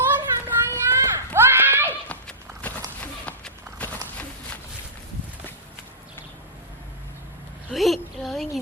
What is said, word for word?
ทำไรอ่ะเฮ้ยเฮ้ยเราได้ยิน